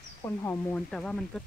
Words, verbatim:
คนฮอร์โมนแต่ว่ามันก็